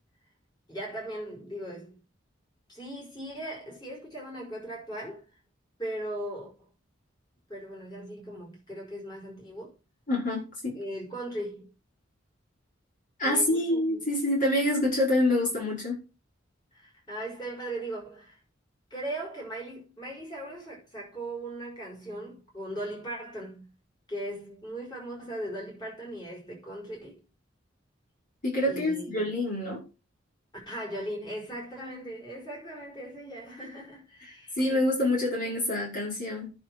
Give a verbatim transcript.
Ya también digo, es- sí, sí, he- sí he escuchado una que otra actual, pero, pero bueno, ya sí como que creo que es más antiguo. Ajá, sí. El country, Ah, también es sí, un... sí, sí, también escucho, también me gusta mucho. Ah, está bien padre, digo, creo que Miley, Miley Cyrus sa- sacó una canción con Dolly Parton, que es muy famosa de Dolly Parton y este country. Sí, creo que es Y, violín, ¿no? ajá, Jolene, exactamente, exactamente, es ella. Sí, me gusta mucho también esa canción.